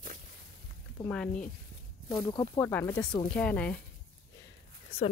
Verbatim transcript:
ประมาณนี้เราดูข้าวโพดหวานมันจะสูงแค่ไหนส่วน